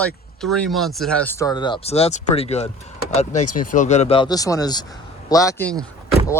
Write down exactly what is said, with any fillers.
like three months it has started up, so that's pretty good. That makes me feel good about it. This one is lacking a lot.